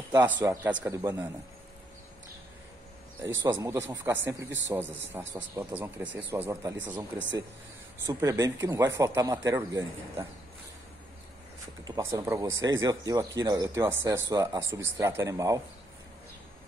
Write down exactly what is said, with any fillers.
Tá, sua casca de banana. Aí suas mudas vão ficar sempre viçosas, tá? Suas plantas vão crescer, suas hortaliças vão crescer super bem, porque não vai faltar matéria orgânica, tá? Isso que eu tô passando para vocês, eu, eu aqui, né, eu tenho acesso a, a substrato animal.